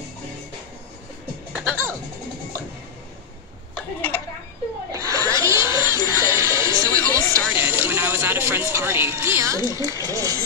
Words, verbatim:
Oh. Ready? So it all started when I was at a friend's party. Yeah.